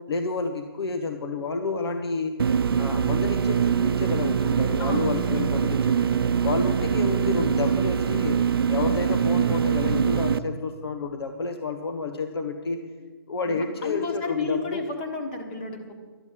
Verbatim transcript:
లేదు వాళ్ళకి ఎక్కువ ఏజ్ అనుకోండి. వాళ్ళు అలాంటి ఆహ్, మందులిచ్చి ఇప్పించగలరు. వాళ్ళు వాళ్ళ ఫ్రెండ్ మందులిచ్చి. వాళ్ళు ఉంటికి ఏముంది రెండు దెబ్బలేసి ఎవరిదైనా ఫోన్ ఫోన్ కదా! ఎందుకు అంతసేపు చూస్తున్నావు అని రెండు దెబ్బలేసి వాళ్ళ ఫోన్ వాళ్ళ చేతిలో పెట్టి వాడు ఏడ్చి, ఏడ్చి ఇంకోసారి రెండు వీళ్ళు కూడా దెబ్బలు ఇవ్వకుండా ఉంటారు పిల్లోడికి ఫోను.